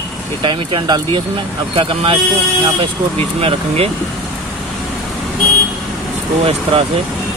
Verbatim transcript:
ये timing chain डाल दिया इसमें। अब क्या करना है, इसको यहाँ पे इसको बीच में रखेंगे, इसको इस तरह से